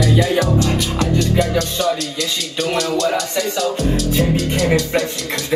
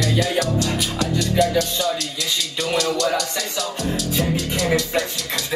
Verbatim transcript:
Yeah, yo, I just got your shorty and she doing what I say so. Tammy came in flexing cause